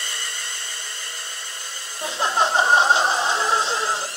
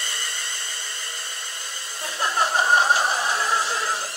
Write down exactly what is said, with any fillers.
(no speech)